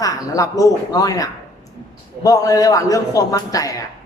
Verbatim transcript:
สารแล้วรับลูกน้อยเนี่ยบอกเลยเลยว่าเรื่องความมั่นใจอ่ะ